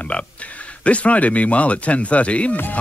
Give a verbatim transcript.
This Friday, meanwhile, at ten thirty...